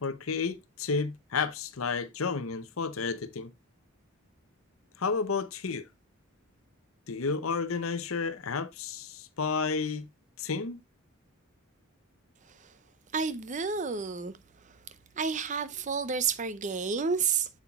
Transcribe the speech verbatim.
or creative apps like drawing and photo editing. How about you? Do you organize your apps by theme? I do. I have folders for games,